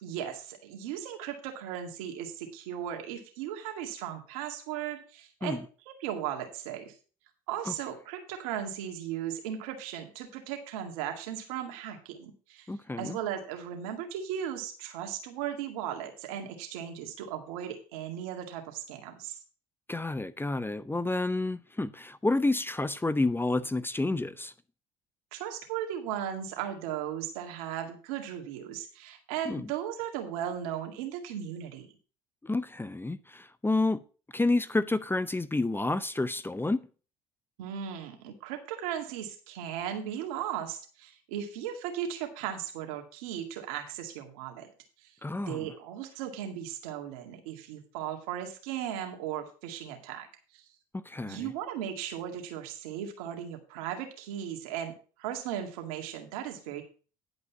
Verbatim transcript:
Yes, using cryptocurrency is secure if you have a strong password and Hmm. keep your wallet safe. Also, Okay. cryptocurrencies use encryption to protect transactions from hacking, as Okay. well as uh, remember to use trustworthy wallets and exchanges to avoid any other type of scams. Got it. Got it. Well, then, hmm. What are these trustworthy wallets and exchanges? Trustworthy ones are those that have good reviews, and Hmm. those are the well known in the community. Okay. Well, can these cryptocurrencies be lost or stolen? Hmm, cryptocurrencies can be lost if you forget your password or key to access your wallet. They Oh. also can be stolen if you fall for a scam or phishing attack. You Okay. want to make sure that you're safeguarding your private keys and personal information. That is very